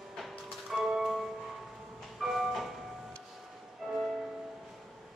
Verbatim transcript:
(no speech)